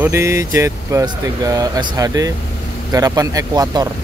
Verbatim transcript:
Audi Jet Plus tiga S H D garapan Equator.